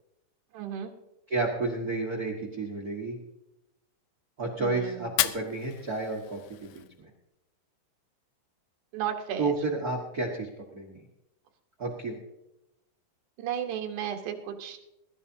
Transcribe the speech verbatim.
हुँ, हुँ। कि आपको ज़िंदगी भर एक ही चीज़ मिलेगी और चॉइस हुँ, आपको करनी है चाय और कॉफ़ी के बीच में। नॉट तो फेयर। फिर आप क्या चीज़ पकड़ेंगी और क्यों? नहीं, नहीं, मैं ऐसे कुछ